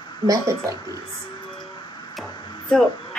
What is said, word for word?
methods like these. So